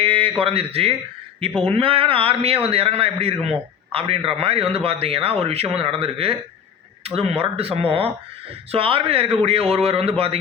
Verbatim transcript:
குறைஞ்சிருச்சு. இப்போ உண்மையான ஆர்மியே வந்து இறங்கினா எப்படி இருக்குமோ அப்படின்ற மாதிரி வந்து பார்த்திங்கன்னா ஒரு விஷயம் வந்து நடந்திருக்கு. அதுவும் முரட்டு சம்பவம். ஸோ ஆர்மியில் இருக்கக்கூடிய ஒருவர் வந்து பார்த்திங்கன்னா